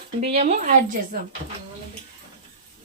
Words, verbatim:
బియ్యము యాడ్ చేద్దాం.